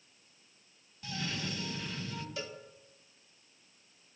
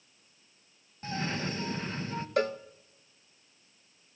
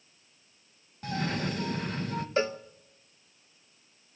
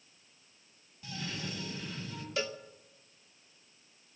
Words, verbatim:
(no speech)